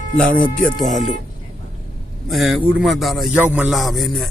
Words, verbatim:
လာတော့ပြတ်သွားလို့အဲဥဒ္ဓမသာရရောက်မလာဘဲနဲ့